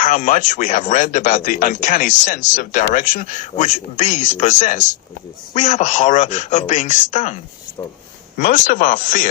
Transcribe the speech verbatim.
how much we have read about the uncanny sense of direction which bees possess. We have a horror of being stung. Most of our fear